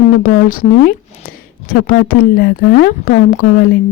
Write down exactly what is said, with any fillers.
ఉన్న బాల్స్ని చపాతీలాగా పాముకోవాలండి.